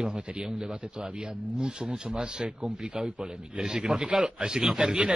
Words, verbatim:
Nos metería en un debate todavía mucho, mucho más eh, complicado y polémico. Y ahí sí que ¿no? Porque, claro, ahí sí que no interviene